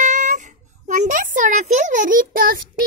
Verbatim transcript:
One day soda feel very thirsty.